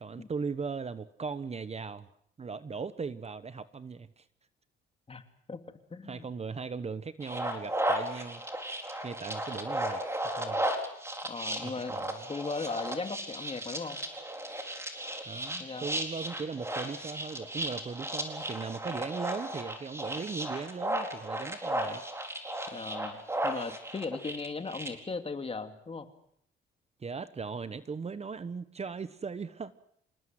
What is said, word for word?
Còn anh Toliver là một con nhà giàu đổ tiền vào để học âm nhạc. Hai con người, hai con đường khác nhau nhưng mà gặp lại nhau ngay tại một cái buổi này. Ờ, nhưng mà Toliver là giám đốc âm nhạc mà đúng không? Toliver cũng chỉ là một producer thôi, rồi cũng là producer. Chừng nào mà có dự án lớn thì khi ông quản lý những dự án lớn thì là giám đốc âm nhạc. À, nhưng mà trước giờ tôi chưa nghe giám đốc âm nhạc cái tay bây giờ đúng không? Chết rồi, nãy tôi mới nói anh trai say ha.